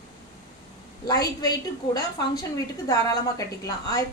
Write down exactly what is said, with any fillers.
Light weight கூட function வீட்டுக்கு தாராளமாக கட்டிக்கலாம்.